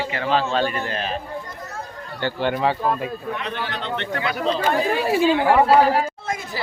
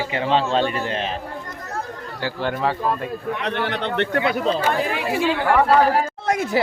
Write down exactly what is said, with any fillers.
কেরমা quality দেয়া এটা কেরমা কোন দেখতে পাচ্ছ তো